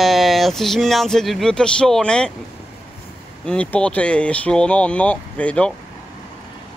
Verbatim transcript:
Eh, la testimonianza di due persone, il nipote e suo nonno, vedo,